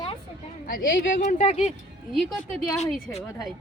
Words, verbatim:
আর এই বেগুনটা কি ই করতে দেওয়া হয়েছে বোধহয়।